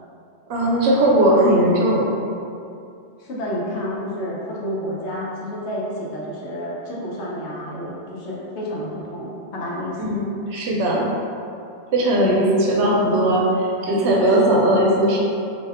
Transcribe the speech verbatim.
啊，这后果很严重。是的，你看啊，就是不同的国家，其实在一起的就是制度上面啊，还有就是非常的不同，还蛮有意思的。嗯，是的，非常有意思，学到很多之前没有想到的一些事。